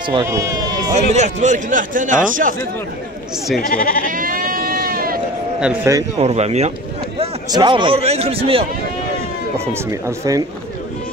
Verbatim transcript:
تبارك الله. مليح تبارك الله حتى انا عشاق. ستين تبارك ألفين وأربعمية سبعة وأربعين خمسمية وخمسمية ألفين